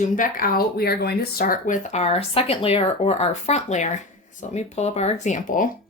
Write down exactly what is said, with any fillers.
Zoom back out, we are going to start with our second layer or our front layer. So let me pull up our example.